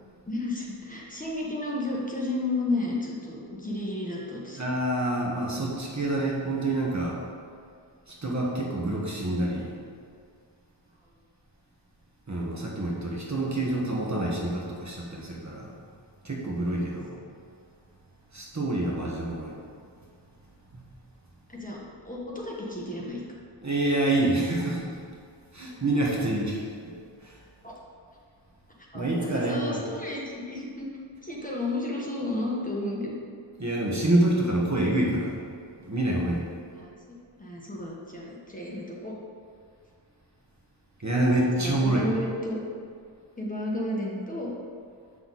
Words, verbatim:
ね、し進撃の巨巨人もね、ちょっとギリギリだった私。あー、まあそっち系だね。本当になんか人が結構グロく死んだり、うん、さっきも言った通り人の形状保たない死に方とかしちゃったりするから結構グロいけど、ストーリーがマジでおもろい。あ、じゃあお音だけ聞いてればいいか。いや、いい見なくていいまあいつかね、ストーリー聞いたら面白そうだなって思うけど。いやでも死ぬ時とかの声エグいから見ない方がいい。あ、そうだ、じゃあじゃあやめとこう。いやめっちゃおもろい。エヴァーガーデンと